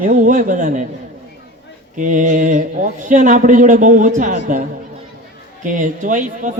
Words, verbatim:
એવું હોય બધાને કે ઓપ્શન આપણી જોડે બહુ ઓછા હતા કે ચોઈસ